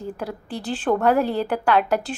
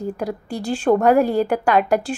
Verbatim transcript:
तर ती जी शोभा झाली आहे त्या ताटाची